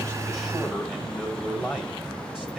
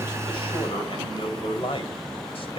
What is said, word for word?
is shorter and will light.